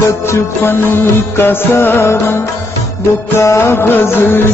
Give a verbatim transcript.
बचपन का सावन वो कागज